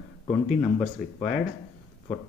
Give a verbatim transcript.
twenty numbers required. For